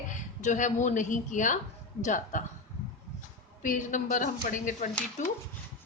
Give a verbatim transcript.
जो है वो नहीं किया जाता। पेज नंबर हम पढ़ेंगे ट्वेंटी टू।